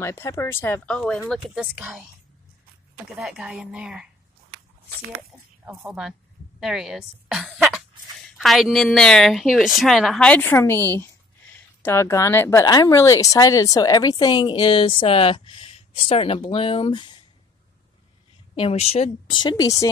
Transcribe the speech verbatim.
My peppers have, oh, and look at this guy. Look at that guy in there. See it? Oh, hold on. There he is. Hiding in there. He was trying to hide from me. Doggone it. But I'm really excited. So everything is uh, starting to bloom. And we should should be seeing